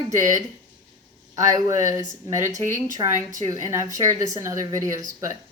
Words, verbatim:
did, I was meditating, trying to, and I've shared this in other videos, but